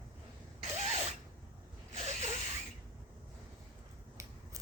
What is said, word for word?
(no speech)